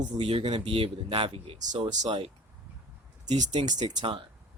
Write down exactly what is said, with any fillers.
hopefully you're gonna be able to navigate. So it's like these things take time.